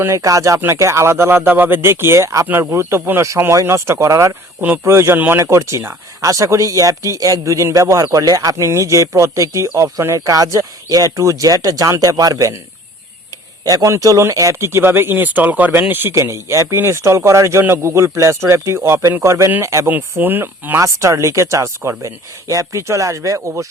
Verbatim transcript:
কাজ আপনাকে আলাদা আলাদাভাবে দেখিয়ে আপনার গুরুত্বপূর্ণ সময় নষ্ট করার কোনো প্রয়োজন মনে করছি না। আশা করি এই অ্যাপটি এক দুই দিন ব্যবহার করলে আপনি নিজেই প্রত্যেকটি অপশনের কাজ এ টু জেড জানতে পারবেন। এখন চলুন অ্যাপটি কিভাবে ইনস্টল করবেন শিখে নেই। অ্যাপ ইনস্টল করার জন্য গুগল প্লে স্টোর অ্যাপটি ওপেন করবেন এবং ফোন মাস্টার লিখে সার্চ করবেন। অ্যাপটি চলে আসবে। অবশ্যই